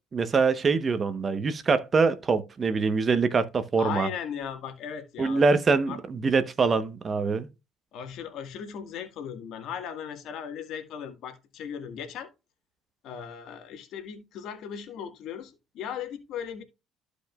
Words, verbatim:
Mesela şey diyordu onda, yüz kartta top, ne bileyim yüz elli kartta forma. Aynen ya, bak evet ya. Fullersen Art- bilet falan abi. Aşırı aşırı çok zevk alıyordum ben. Hala da mesela öyle zevk alırım. Baktıkça görüyorum. Geçen eee, işte bir kız arkadaşımla oturuyoruz. Ya dedik böyle bir